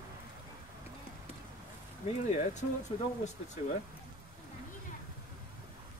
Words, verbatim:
Amelia, talk to her, don't whisper to her.